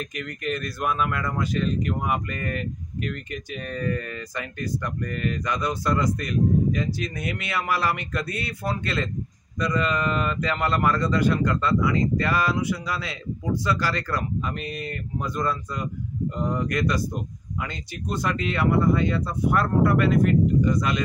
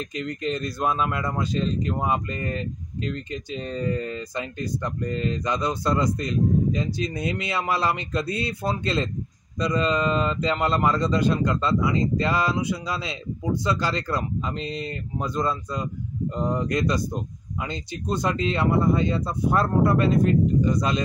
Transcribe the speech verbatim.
K V K Rizwana madam असेल किंवा आपले के व्ही केचे सायंटिस्ट आपले जाधव सर असतील, यांची नेहमी आम्हाला आम्ही कधीही फोन केलेत तर ते आम्हाला मार्गदर्शन करतात आणि त्या अनुषंगाने पुढचं कार्यक्रम आम्ही मजुरांचं घेत असतो. आणि चिकूसाठी आम्हाला हा याचा फार मोठा बेनिफिट झाले.